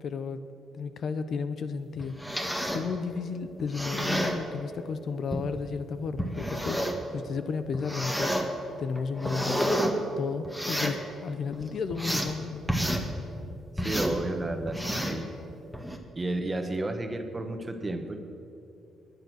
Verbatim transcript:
pero en mi cabeza tiene mucho sentido. Es muy difícil deshumanizar lo que uno está acostumbrado a ver de cierta forma, porque usted se pone a pensar, nosotros tenemos un mundo, todo, pues, al final del día somos humanos. Sí, obvio, la verdad, sí. Y, y así va a seguir por mucho tiempo.